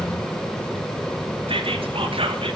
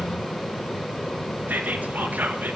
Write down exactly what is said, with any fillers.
They need to walk out of it.